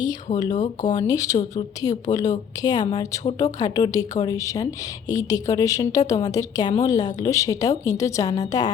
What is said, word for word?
এই হলো গণেশ চতুর্থী উপলক্ষে আমার ছোটোখাটো ডেকোরেশন। এই ডেকোরেশনটা তোমাদের কেমন লাগলো সেটাও কিন্তু জানাতে